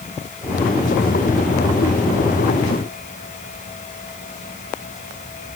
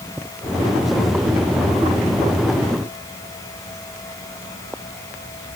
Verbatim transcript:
(no speech)